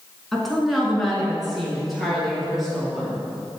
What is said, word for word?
Up till now, the matter had seemed entirely a personal one.